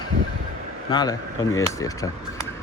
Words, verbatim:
No ale to nie jest jeszcze